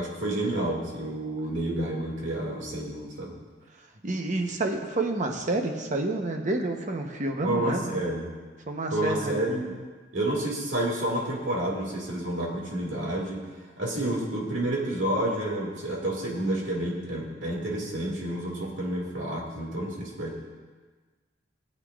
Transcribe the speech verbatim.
Acho que foi genial, assim, o Neil Gaiman criar o Sandman, sabe? E, e saiu, foi uma série que saiu, né, dele ou foi um filme? Eu Foi não uma lembro. série. Foi uma Foi uma série, né? série. Eu não sei se saiu só uma temporada, não sei se eles vão dar continuidade. Assim, o, o primeiro episódio, é- até o segundo, acho que é bem é, é interessante, os outros vão ficando meio fracos, então não sei se vai